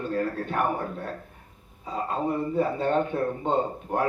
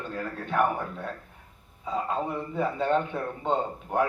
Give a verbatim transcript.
எனக்கு ஞாபகம் இல்லை. அவங்க வந்து அந்த காலத்தில் ரொம்ப